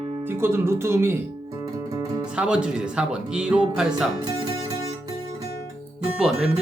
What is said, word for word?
디코드는 루트 음이 사 번 줄이세요. 사 번. 이일오팔삼. 육 번.